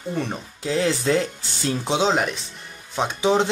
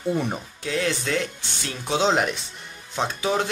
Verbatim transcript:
uno, que es de cinco dólares. Factor de